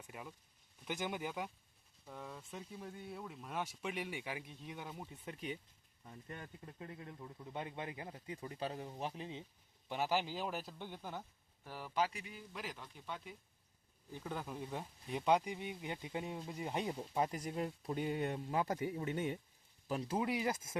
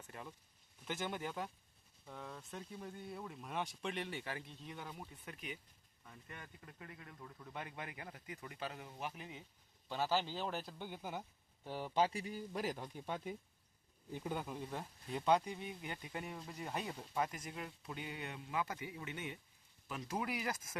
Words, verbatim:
साठी आलो. तर त्याच्यामध्ये आता सरकीमध्ये एवढी म्हणा अशी पडलेली नाही, कारण की ही जरा मोठी सरकी आहे आणि त्या तिकडे कडेकडे थोडी थोडी बारीक बारीक आहे ना, तर ती थोडी फार वाकलेली आहे. पण आता आम्ही एवढ्या याच्यात बघितलं ना तर पाती बी बरे आहेत. की पाती इकडं दाखव एकदा, हे पाती बी या ठिकाणी म्हणजे हाय येतं, पातीची थोडी मापात आहे, एवढी नाही आहे, पण दुडी जास्त